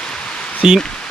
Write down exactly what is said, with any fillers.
Scene.